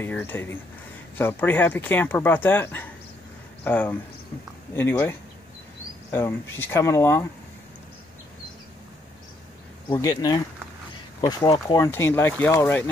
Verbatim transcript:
irritating. So pretty happy camper about that. Um, anyway, um, she's coming along. We're getting there. Of course, we're all quarantined like y'all right now.